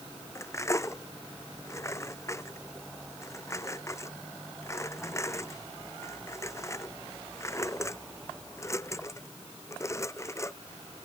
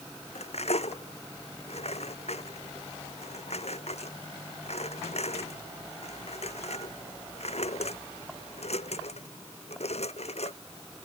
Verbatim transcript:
(no speech)